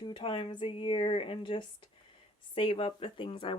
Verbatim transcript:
two times a year and just save up the things I